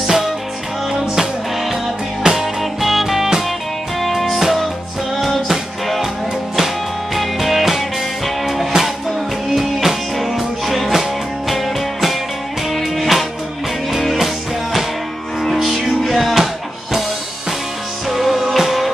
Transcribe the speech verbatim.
Sometimes you're happy, sometimes you cry. Half of me is ocean, half of me is sky. But you got